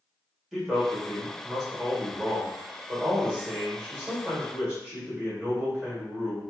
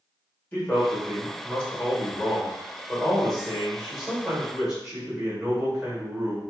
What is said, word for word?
She felt that they must all be wrong, but all the same, she sometimes wished she could be a noble kangaroo